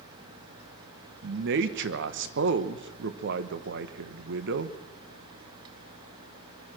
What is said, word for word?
"Nature, I suppose," replied the white-haired widow.